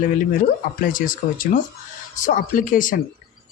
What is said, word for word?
వెళ్ళి మీరు అప్లై చేసుకోవచ్చును. So application